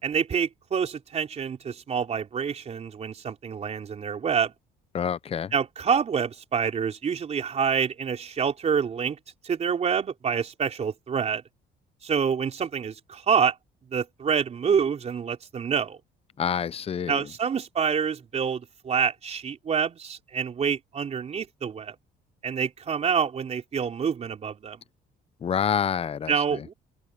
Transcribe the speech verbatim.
and they pay close attention to small vibrations when something lands in their web. Okay. Now, cobweb spiders usually hide in a shelter linked to their web by a special thread. So when something is caught, the thread moves and lets them know. I Now, see. some spiders build flat sheet webs and wait underneath the web, and they come out when they feel movement above them. Right, I Now, see.